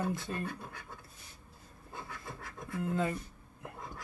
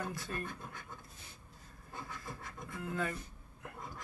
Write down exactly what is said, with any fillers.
country. No.